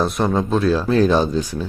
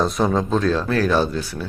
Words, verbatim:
sonra buraya mail adresini